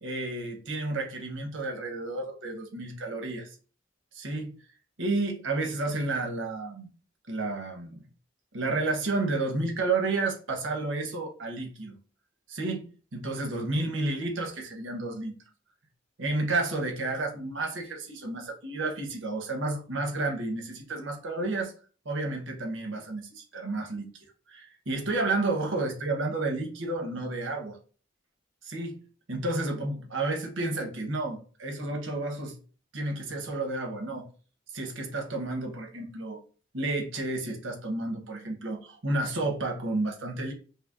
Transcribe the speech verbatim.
eh, tiene un requerimiento de alrededor de dos mil calorías, ¿sí? Y a veces hacen la, la, la, la relación de dos mil calorías, pasarlo eso a líquido, ¿sí? Entonces dos mil mililitros, que serían dos litros. En caso de que hagas más ejercicio, más actividad física, o sea, más, más grande y necesitas más calorías, obviamente también vas a necesitar más líquido. Y estoy hablando, ojo, estoy hablando de líquido, no de agua, ¿sí? Entonces, a veces piensan que no, esos ocho vasos tienen que ser solo de agua, no. Si es que estás tomando, por ejemplo, leche, si estás tomando, por ejemplo, una sopa con bastante